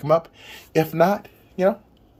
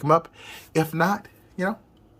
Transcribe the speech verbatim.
come up. If not, you know,